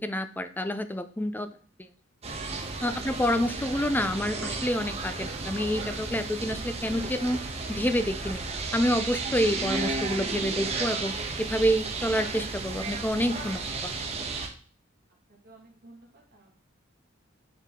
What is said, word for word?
থেকে না পারে তাহলে হয়তোবা ঘুমটাও থাকবে। আ আপনার পরামর্শগুলো না আমার আসলেই অনেক কাজে লাগবে। আমি এই ব্যাপারগুলো এতদিন আসলে কেন যেন ভেবে দেখিনি। আমি অবশ্যই এই পরামর্শগুলো ভেবে দেখব এবং এভাবেই চলার চেষ্টা করব। আপনাকে অনেক ধন্যবাদ। আপনাকেও অনেক ধন্যবাদ। আ